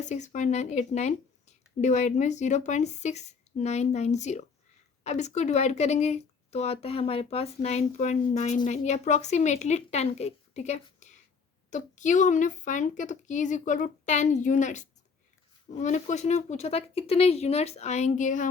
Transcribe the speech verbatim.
Six point nine eight nine divide में zero point six nine nine zero. अब इसको divide करेंगे तो आता है हमारे पास नाइन पॉइंट नाइन नाइन या अप्रॉक्सीमेटली टेन के, ठीक है। तो क्यू हमने फाइंड किया तो Q is equal to ten units. मैंने क्वेश्चन में पूछा था कि कितने यूनिट्स आएंगे